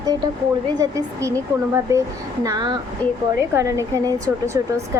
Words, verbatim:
তো এটা করবে যাতে স্কিনে কোনোভাবে না এ করে, কারণ এখানে ছোট ছোট